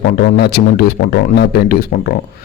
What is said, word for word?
பண்ணுறோம், என்ன cement use பண்ணுறோம், என்ன பெயிண்ட் யூஸ் பண்ணுறோம்,